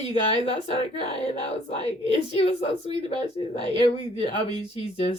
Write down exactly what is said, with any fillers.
You guys, I started crying. I was like, and she was so sweet about it. She's like, and we did, I mean, she's just